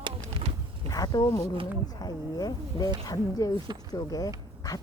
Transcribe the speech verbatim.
나도 모르는 사이에 내 잠재의식 속에